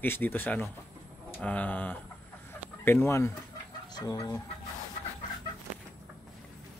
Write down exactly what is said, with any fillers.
is dito sa ano uh, pen one. So